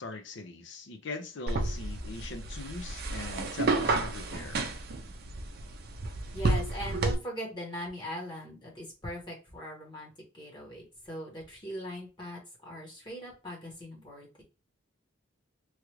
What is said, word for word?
historic cities, you can still see ancient tombs and temples everywhere. Yes, and don't forget the Nami Island that is perfect for a romantic getaway. So the tree-lined paths are straight up magazine worthy.